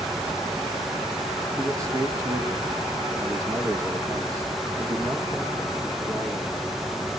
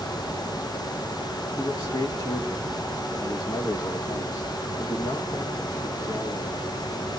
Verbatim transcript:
He would sleep tenderly at his mother's old house, and did not want her to be quiet.